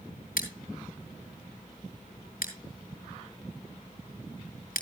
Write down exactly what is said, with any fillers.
(no speech)